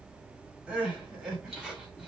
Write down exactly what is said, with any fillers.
(no speech)